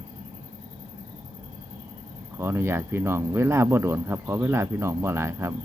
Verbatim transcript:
ขออนุญาตพี่น้องเวลาบ่โดนครับขอเวลาพี่น้องบ่หลายครับ